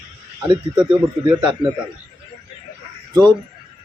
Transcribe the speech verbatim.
आणि तिथं तो मृतदेह टाकण्यात आला. जो